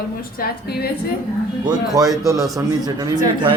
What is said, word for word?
Almost ચા જ પીવે છે. કોઈ ખોય તો લસણની ચટણી બી ખાય.